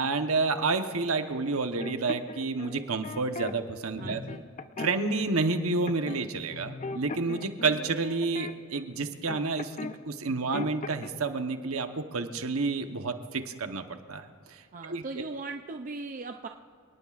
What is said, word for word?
And I feel I told you already like कि मुझे comfort ज़्यादा पसंद है। ट्रेंडी नहीं भी हो मेरे लिए चलेगा, लेकिन मुझे कल्चरली एक जिस क्या है ना इस एक उस एनवायरनमेंट का हिस्सा बनने के लिए आपको कल्चरली बहुत फिक्स करना पड़ता है। हाँ, तो ठीक है। You want to be a